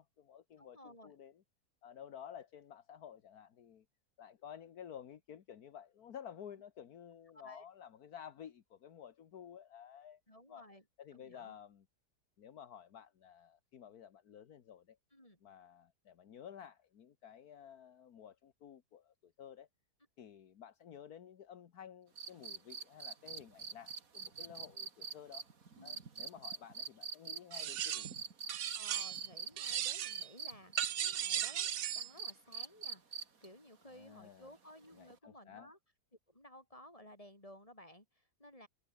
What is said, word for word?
cứ mỗi khi mùa Trung thu rồi. đến, ở đâu đó là trên mạng xã hội chẳng hạn, thì lại có những cái luồng ý kiến kiểu như vậy, nó cũng rất là vui, nó, kiểu như, Rồi. nó là một cái gia vị của cái mùa Trung thu ấy, đấy, Đúng rồi. rồi, Thế thì công bây nhận. giờ nếu mà hỏi bạn nà khi mà bây giờ bạn lớn lên rồi đấy, Ừm. mà để mà nhớ lại những cái, ơ, mùa Trung thu của tuổi thơ đấy, Ừm. thì bạn sẽ nhớ đến những cái âm thanh, cái mùi vị hay là cái hình ảnh nào của một cái lễ hội tuổi thơ đó? Đấy, nếu mà hỏi bạn ấy thì bạn sẽ nghĩ ngay đến cái gì? Ờ, nghĩ ngay đến mình nghĩ là cái ngày đó đó, trăng rất là sáng nha, kiểu, nhiều khi hồi À, trước á, dưới quê ngày của trong mình sáng. á, thì cũng đâu có, gọi là, đèn đường đâu bạn, nên là